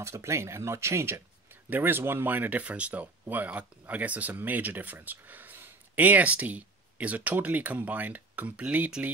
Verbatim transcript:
of the plane and not change it. There is one minor difference though. Well, I, I guess it's a major difference. A S T is a totally combined, completely